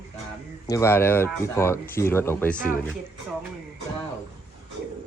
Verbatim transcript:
นี่ว่าแล้วพี่พอขี่รถออกไปสื่อนี่เจ็ดสองหนึ่งเก้า